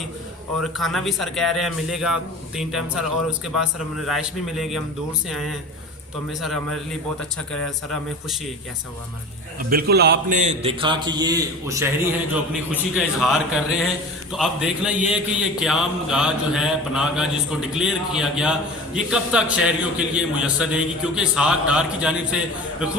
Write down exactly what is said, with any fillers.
और खाना भी सर कह रहे हैं मिलेगा तीन टाइम सर, और उसके बाद सर हमें राइश भी मिलेगी। हम दूर से आए हैं तो हमें सर हमारे लिए बहुत अच्छा करे सर, हमें खुशी है कैसा हुआ हमारे लिए। बिल्कुल आपने देखा कि ये वो शहरी हैं जो अपनी खुशी का इजहार कर रहे हैं। तो अब देखना ये है कि ये क़याम गाह जो है पनाहगाह जिसको डिक्लेयर किया गया ये कब तक शहरियों के लिए मुयस्सर रहेगी, क्योंकि इसहाक डार की जानिब से